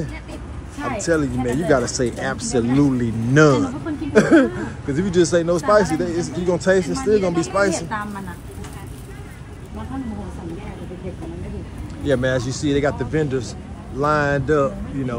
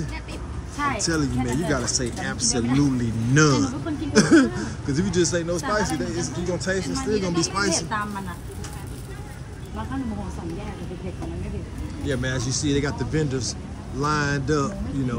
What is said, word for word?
I'm telling you, man, you gotta say absolutely none. Because if you just say no spicy, you're gonna taste it, still gonna be spicy. Yeah, man, as you see, they got the vendors lined up, you know.